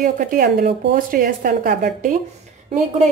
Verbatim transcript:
ఒకటి అందులో పోస్ట్ చేస్తాను కాబట్టి మీకు కూడా